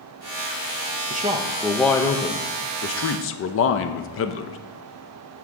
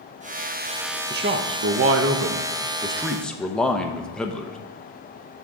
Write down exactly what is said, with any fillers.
The shops were wide open, the streets were lined with peddlers.